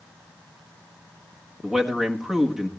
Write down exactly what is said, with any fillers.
The weather improved in